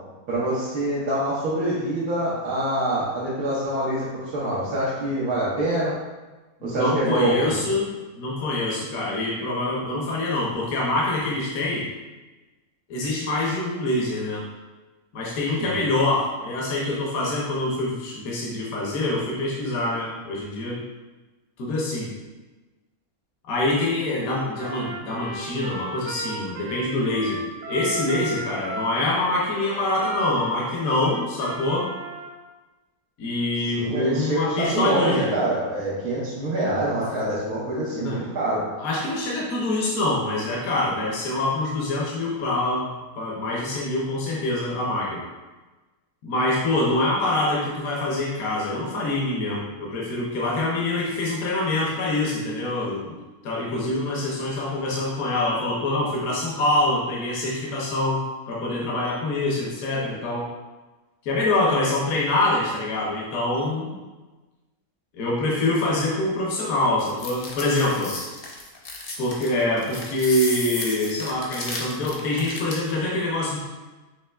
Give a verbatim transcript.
para você dar uma sobrevida à, à depilação a laser profissional? Você acha que vale a pena? Você acha que Não é igual ao laser? conheço, não conheço, cara. E provavelmente eu não faria, não, porque a máquina que eles têm, existe mais de um laser, né? Mas tem um que é Sim. melhor. Essa aí que eu tô fazendo, quando eu fui decidir fazer, eu fui pesquisar, né? Hoje em dia, tudo é assim. Aí tem é, da- diaman- diamantina, uma coisa assim, depende do laser. Esse laser, cara, não é uma maquininha barata, não. É um maquinão, sacou? E Sim, eles com chegam a uma estar por nome, né, pistolinha. cara? É quinhentos mil reais, uma cara dessa, alguma coisa assim, muito Não, caro. acho que não chega a tudo isso, não, mas é caro. Deve ser lá uns duzentos mil pra, pra mais de cem mil, com certeza, a máquina. Mas, pô, não é uma parada que tu vai fazer em casa. Eu não faria em mim mesmo. Eu prefiro, porque lá tem uma menina que fez um treinamento pra isso, entendeu? Tá, inclusive, nas sessões, eu tava conversando com ela. Ela falou, pô, não, fui pra São Paulo, peguei a certificação pra poder trabalhar com isso, etc. Então, que é melhor, que elas são treinadas, tá ligado? Então, eu prefiro fazer com um profissional, sacou? Por exemplo, porque, é, porque sei lá, fica inventando. Tem gente, por exemplo, já tem aquele negócio